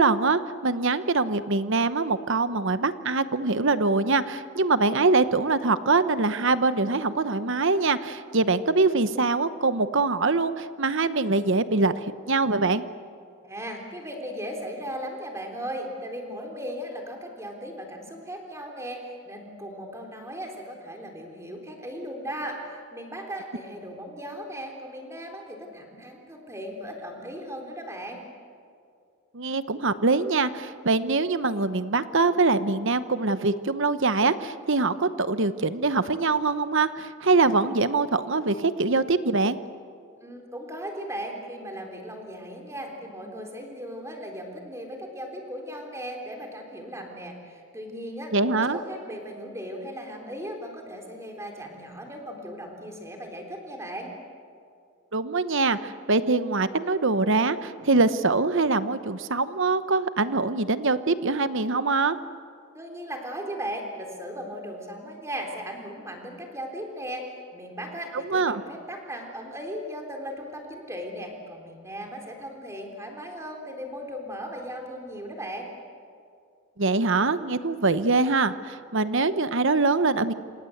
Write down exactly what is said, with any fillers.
Lần á, mình nhắn cho đồng nghiệp miền Nam á, một câu mà ngoài Bắc ai cũng hiểu là đùa nha, nhưng mà bạn ấy lại tưởng là thật á, nên là hai bên đều thấy không có thoải mái á nha. Vậy bạn có biết vì sao á, cùng một câu hỏi luôn mà hai miền lại dễ bị lệch hiểu nhau vậy bạn? À, cái việc này dễ xảy ra lắm nha bạn ơi, tại vì mỗi miền á, là có cách giao tiếp và cảm xúc khác nhau nè, nên cùng một câu nói á, sẽ có thể là biểu hiểu khác ý luôn đó. Miền Bắc á, thì hay đùa bóng gió nè, còn miền Nam á, thì thích thẳng thắn, thân thiện và ít ẩn ý hơn nữa đó bạn. Nghe cũng hợp lý nha. Vậy nếu như mà người miền Bắc á, với lại miền Nam cùng làm việc chung lâu dài á, thì họ có tự điều chỉnh để hợp với nhau hơn không ha? Hay là vẫn dễ mâu thuẫn á, vì khác kiểu giao tiếp vậy bạn? Ừm, cũng có chứ bạn, khi mà làm việc lâu dài á nha, thì mọi người sẽ thường á, là dần thích nghi với cách giao tiếp của nhau nè, để mà tránh hiểu lầm nè. Tuy nhiên á, Vậy một hả? số khác biệt về ngữ điệu hay là hàm ý á, vẫn có thể sẽ gây va chạm nhỏ nếu không chủ động chia sẻ và giải thích nha bạn. Đúng đó nha. Vậy thì ngoài cách nói đùa ra thì lịch sử hay là môi trường sống á, có ảnh hưởng gì đến giao tiếp giữa hai miền không á? Đương nhiên là có chứ bạn, lịch sử và môi trường sống á nha, sẽ ảnh hưởng mạnh đến cách giao tiếp nè. Miền Bắc á, thì Đúng chú á. trọng phép tắc nè, ẩn ý do từng là trung tâm chính trị nè, còn miền Nam á, sẽ thân thiện, thoải mái hơn thì vì môi trường mở và giao thương nhiều đó bạn. Vậy hả? Nghe thú vị ghê ha. Mà nếu như ai đó lớn lên ở miền